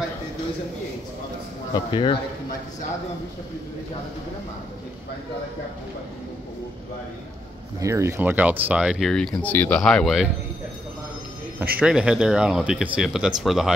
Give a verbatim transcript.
Vai ter dois ambientes, uma, uma área climatizada e uma vista privilegiada do gramado. A gente vai entrar daqui a pouco aqui no outro ali. Here you can look outside. Here you can see the highway. Now straight ahead there, I don't know if you can see it, but that's where the highway